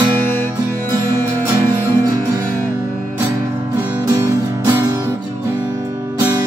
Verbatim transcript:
(no speech)